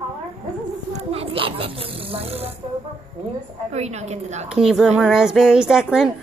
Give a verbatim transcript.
Or you don't get the dog. Can you blow more raspberries, Declan?